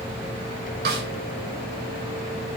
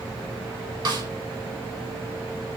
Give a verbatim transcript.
(no speech)